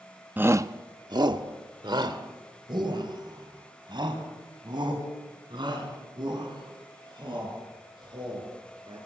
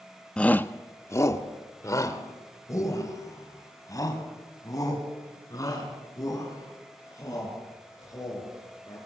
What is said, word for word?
(no speech)